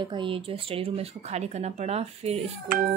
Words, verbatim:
का ये जो स्टडी रूम है इसको खाली करना पड़ा, फिर इसको